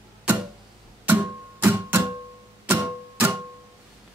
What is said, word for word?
(no speech)